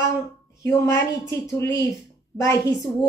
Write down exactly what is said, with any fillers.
humanity to live by his word.